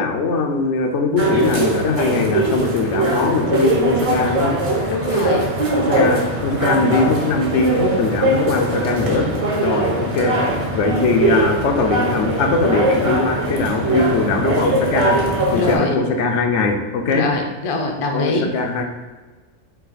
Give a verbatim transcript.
Đảo có cái bút là cái hai ngày là xong từ đảo đó mình sẽ đi Osaka đó. Osaka đi lúc năm tiếng từ đảo nó qua Osaka nữa. Rồi ok. Vậy thì có tàu điện thăm à, có tàu điện đi qua cái đảo từ đảo đó Osaka. Mình sẽ ở Osaka hai ngày. Ok. Rồi, rồi, đồng ý. Osaka hai